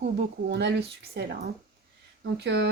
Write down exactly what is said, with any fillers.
beaucoup, beaucoup. On a le succès là. Hein. Donc, euh,